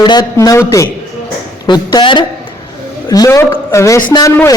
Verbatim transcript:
आवडत नव्हते. उत्तर, लोक व्यसनांमुळे